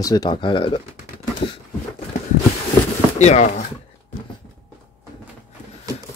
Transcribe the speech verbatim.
是打开来的。呀！